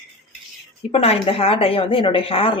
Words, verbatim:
இப்போ நான் இந்த ஹேர் டையை வந்து என்னுடைய ஹேர்